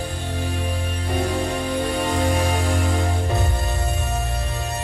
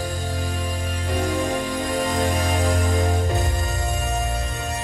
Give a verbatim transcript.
(no speech)